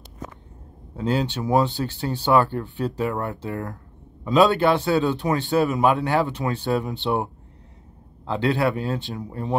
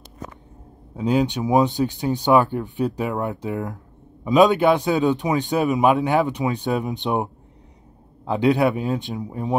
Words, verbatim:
An inch and one sixteenth socket fit that right there. Another guy said a twenty-seven. I didn't have a twenty-seven, so I did have an inch and, and one